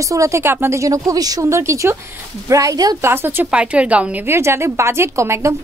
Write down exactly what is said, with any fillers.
সুরা থেকে আপনাদের জন্য খুবই সুন্দর কিছু ব্রাইডাল প্লাস হচ্ছে পার্টি ওয়্যার গাউন নিয়ে যাদের বাজেট কম একদম